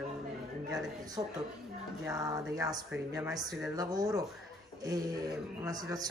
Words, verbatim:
in via, sotto via De Gasperi, via Maestri del Lavoro, e una situazione